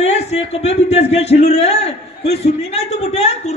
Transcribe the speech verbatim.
সে কবে বিদেশ গেছিল রে কই শুনি নাই তো বটে।